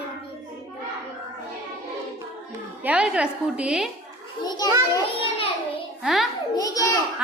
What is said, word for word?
ఎవరికి రా స్కూటీ?